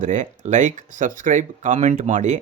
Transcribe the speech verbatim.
ಅಂದರೆ like, subscribe, comment ಮಾಡಿ.